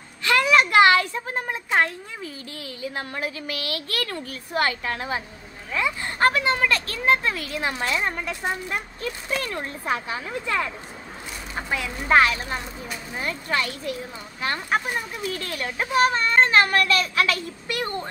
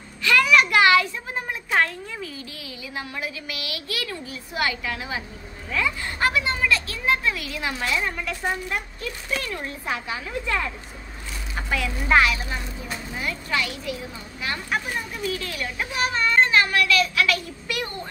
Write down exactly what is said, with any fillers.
Hello guys, അപ്പോൾ നമ്മൾ കഴിഞ്ഞ വീഡിയോയിൽ നമ്മളൊരു മാഗി നൂഡിൽസും ആയിട്ടാണ് വന്നിരുന്നത്. അപ്പം നമ്മുടെ ഇന്നത്തെ വീഡിയോ നമ്മൾ നമ്മുടെ സ്വന്തം ഇപ്പി നൂഡിൽസ് ആക്കാമെന്ന് വിചാരിച്ചു. അപ്പം എന്തായാലും നമുക്ക് ഇതൊന്ന് ട്രൈ ചെയ്ത് നോക്കാം. അപ്പം നമുക്ക് വീഡിയോയിലോട്ട് പോവാം. നമ്മുടെ ഇപ്പി